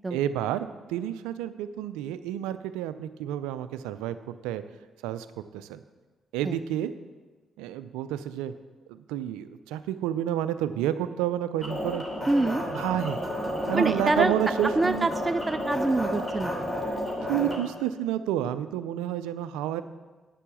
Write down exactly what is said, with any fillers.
একদমই। এবার ত্রিশ হাজার বেতন দিয়ে এই মার্কেটে আপনি কিভাবে আমাকে সারভাইভ করতে সাজেস্ট করতেছেন? হুম। এদিকে এ বলতেছে যে, "তুই চাকরি করবি না মানে তোর বিয়ে করতে হবে না কয়দিন পরে?" হুম। ভাই, মানে এখন টাকা তারা পয়সা তা শেষ। আপনার কাজটাকে তারা কাজ মনে করছে না। আমি বুঝতেছি না তো। আমি তো মনে হয় যেন হাওয়ায়